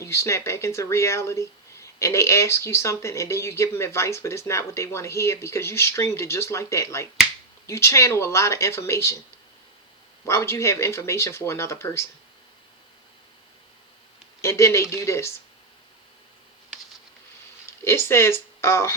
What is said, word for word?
you snap back into reality, and they ask you something, and then you give them advice, but it's not what they want to hear because you streamed it just like that. Like, you channel a lot of information. Why would you have information for another person? And then they do this. It says, uh,